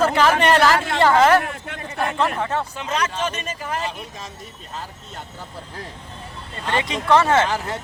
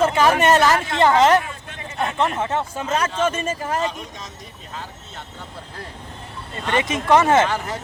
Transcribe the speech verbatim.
सरकार ने ऐलान किया है, कौन हटा सम्राट चौधरी ने कहा है कि गांधी बिहार की यात्रा पर हैं। ब्रेकिंग कौन है?